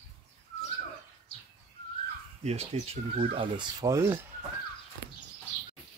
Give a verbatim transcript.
Hier steht schon gut alles voll.